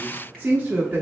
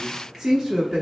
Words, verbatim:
seems to have been